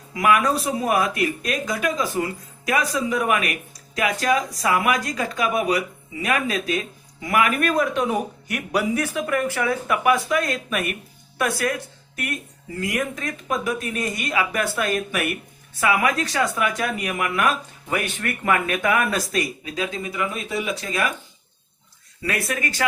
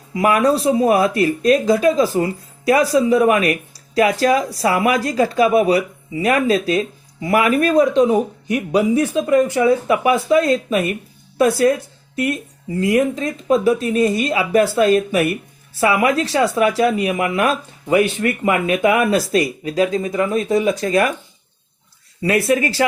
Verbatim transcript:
मानव समूहातील एक घटक असून त्या संदर्भाने त्याच्या सामाजिक घटकाबाबत ज्ञान देते. मानवी वर्तणूक ही बंदिस्त प्रयोगशाळेत तपासता येत नाही, तसेच ती नियंत्रित पद्धतीनेही अभ्यासता येत नाही. सामाजिक शास्त्राच्या नियमांना वैश्विक मान्यता नसते. विद्यार्थी मित्रांनो, इथे लक्ष घ्या. नैसर्गिक